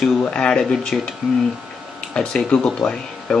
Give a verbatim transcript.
to add a widget, mm, I'd say Google Play. If I